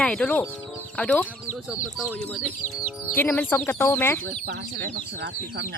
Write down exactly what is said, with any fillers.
ไหนดูลูกเอาดูดูสมกระโตอยู่บ่ดิกินให้มันสมกระโตไหมปลาใช่ไหมผักสลัดที่ทำ